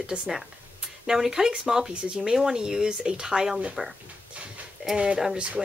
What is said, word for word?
to snap. Now when you're cutting small pieces, you may want to use a tile nipper. And I'm just going